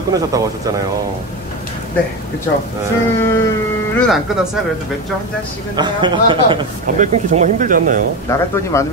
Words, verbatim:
끊으셨다고 하셨잖아요. 네, 그쵸. 네. 술은 안 끊었어요. 그래도 맥주 한 잔씩은 해야. 담배 끊기 정말 힘들지 않나요? 나갈 돈이 많으면